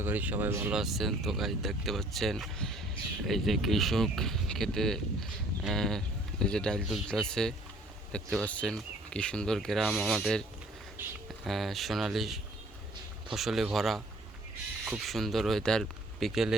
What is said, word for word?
করি সবাই ভালো আছেন। তো গাইস দেখতে পাচ্ছেন এই যে কৃষক খেতে এই যে ডাল তুলতেছে, দেখতে পাচ্ছেন কি সুন্দর গ্রাম আমাদের, সোনালী ফসলে ভরা, খুব সুন্দর ওয়েদার। বিকেলে